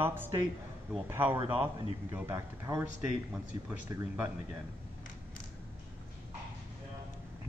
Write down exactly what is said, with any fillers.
off state, it will power it off and you can go back to power state once you push the green button again.